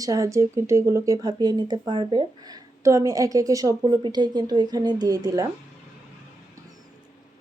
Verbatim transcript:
সাহায্যেও কিন্তু এগুলোকে ভাপিয়ে নিতে পারবে। তো আমি একে একে সবগুলো পিঠাই কিন্তু এখানে দিয়ে দিলাম।